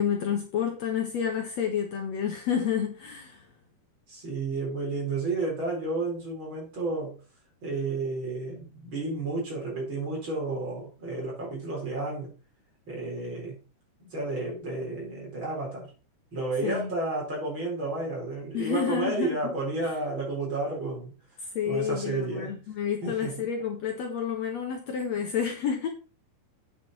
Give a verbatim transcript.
Me transportan así a la serie también. Sí, es muy lindo. Sí, de verdad, yo en su momento eh, vi mucho, repetí mucho eh, los capítulos de Aang, eh, o sea, de, de, de Avatar. Lo veía Sí, hasta, hasta comiendo, vaya. Iba a comer y la ponía a la computadora con, con esa sí, yo serie. igual. Me he visto la serie completa por lo menos unas tres veces.